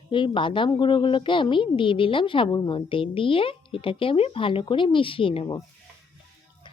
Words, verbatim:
এই বাদাম গুঁড়োগুলোকে আমি দিয়ে দিলাম সাবুর মধ্যে, দিয়ে এটাকে আমি ভালো করে মিশিয়ে নেব।